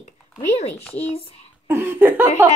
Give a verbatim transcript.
Really, she's...